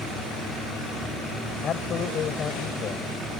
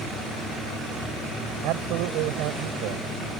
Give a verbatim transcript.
Absolutely without equal.